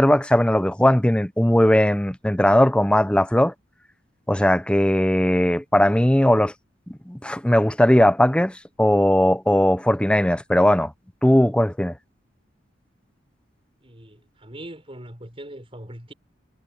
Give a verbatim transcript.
quarterbacks saben a lo que juegan, tienen un muy buen entrenador con Matt LaFleur. O sea que para mí o los me gustaría Packers o, o cuarenta y nueve ers, pero bueno, ¿tú cuáles tienes? Y a mí, por una cuestión de favoritismo,